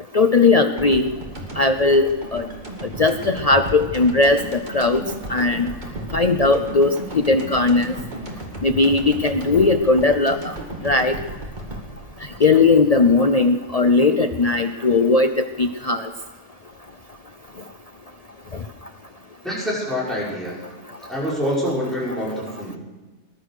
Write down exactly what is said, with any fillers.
Totally agree. I will uh, just have to embrace the crowds and find out those hidden corners. Maybe we can do a gondola ride early in the morning or late at night to avoid the peak hours. That's a smart idea. I was also wondering about the food.